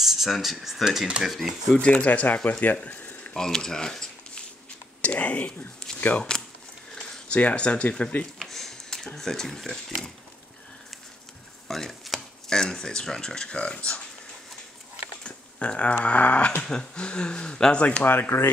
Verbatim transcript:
thirteen fifty. Who didn't I attack with yet? Unattacked. Dang. Go. So yeah, seventeen fifty. thirteen fifty. Oh yeah. And face drawing treasure cards. Ah, that's like part of great.